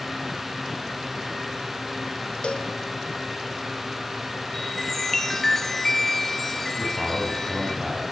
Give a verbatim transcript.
We follow one five.